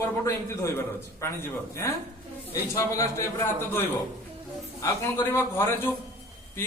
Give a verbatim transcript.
ପଟ ଏମିତି ଧୋଇବାର ଅଛି, ପାଣି ଯିବ ଅଛି। ଏଇ ଛଅ ପ୍ରକାର ଷ୍ଟେପରେ ହାତ ଧୋଇବ। ଆଉ କଣ କରିବ, ଘରେ ଯୋଉ